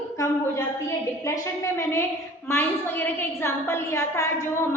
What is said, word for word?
कम हो जाती है। डिप्रेशन में मैंने माइंस वगैरह के एग्जाम्पल लिया था जो